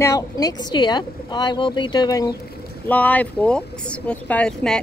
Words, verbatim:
Now next year I will be doing live walks with both Matt